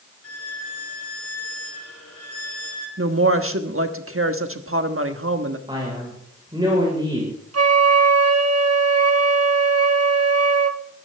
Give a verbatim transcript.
No more I shouldn't like to carry such a pot of money home in the... I am. No, indeed.